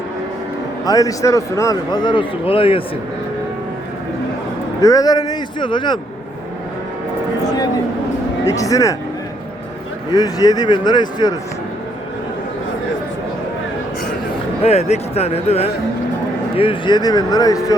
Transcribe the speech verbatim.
Hayırlı işler olsun abi. Pazar olsun. Kolay gelsin. Düvelere ne istiyoruz hocam? yüz yedi. İkisine. yüz yedi bin lira istiyoruz. Evet, iki tane düve. yüz yedi bin lira istiyoruz.